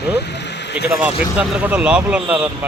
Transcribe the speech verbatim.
ఇక్కడ మా ఫ్రెండ్స్ అందరూ కూడా లోపల ఉన్నారు అనమాట.